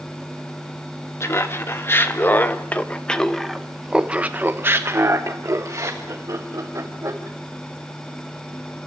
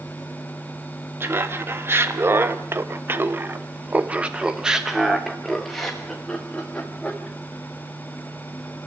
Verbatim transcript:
Taking I ain't gonna kill you. I'm just gonna scare you to death.